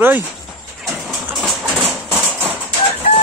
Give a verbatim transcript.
ơi.